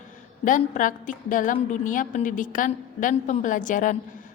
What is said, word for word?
dan praktik dalam dunia pendidikan dan pembelajaran.